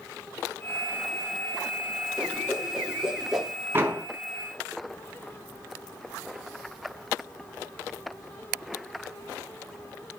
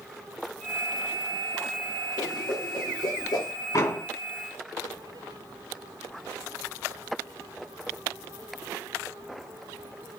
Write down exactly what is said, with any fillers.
(no speech)